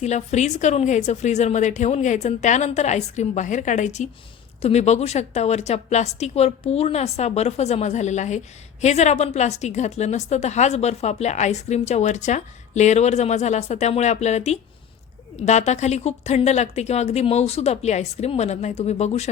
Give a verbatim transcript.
तिला फ्रीज करून घ्यायचं, फ्रीझरमध्ये ठेवून घ्यायचं आणि त्यानंतर आईस्क्रीम बाहेर काढायची. तुम्ही बघू शकता वरच्या प्लास्टिकवर पूर्ण असा बर्फ जमा झालेला आहे. हे जर आपण प्लास्टिक घातलं नसतं तर हाच बर्फ आपल्या आईस्क्रीमच्या वरच्या लेअरवर जमा झाला असता. त्यामुळे आपल्याला ती दाताखाली खूप थंड लागते किंवा अगदी मऊसूद आपली आईस्क्रीम बनत नाही. तुम्ही बघू शकता